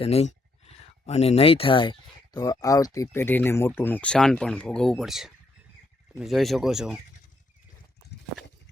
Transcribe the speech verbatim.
થશે નહીં, અને નહીં થાય તો આવતી પેઢીને મોટું નુકસાન પણ ભોગવવું પડશે. તમે જોઈ શકો છો